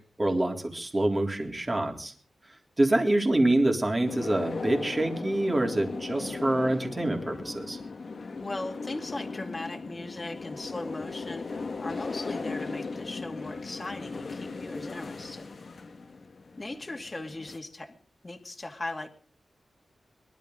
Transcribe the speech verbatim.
or lots of slow motion shots. Does that usually mean the science is a bit shaky, or is it just for entertainment purposes? Well, things like dramatic music and slow motion are mostly there to make the show more exciting and keep viewers interested. Nature shows use these techniques to highlight